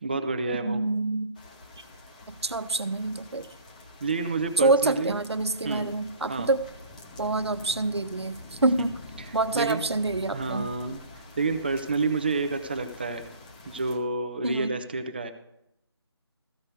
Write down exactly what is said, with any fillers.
बहुत बढ़िया है वो। हम्म, अच्छा ऑप्शन है ये तो फिर। लेकिन मुझे सोच सकते पर्सनली। हैं मतलब इसके बारे में, हम्म। आपने हाँ। तो बहुत ऑप्शन दे दिए। हम्म। बहुत सारे लेकिन ऑप्शन दे दिए आपने। हाँ, लेकिन पर्सनली मुझे एक अच्छा लगता है जो रियल हम्म। एस्टेट का है।